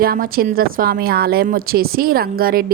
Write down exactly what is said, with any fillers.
రామచంద్ర స్వామి ఆలయం వచ్చేసి రంగారెడ్డి